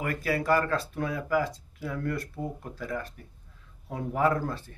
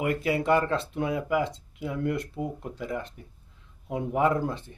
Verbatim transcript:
Oikein karkastuna ja päästettynä myös puukkoteräs niin on varmasti